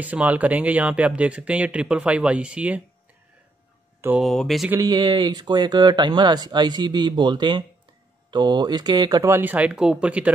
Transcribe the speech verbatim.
इस्तेमाल करेंगे। यहाँ पे आप देख सकते हैं ये ट्रिपल फाइव आईसी है। तो बेसिकली ये इसको एक टाइमर आईसी भी बोलते हैं। तो इसके कट वाली साइड को ऊपर की तरफ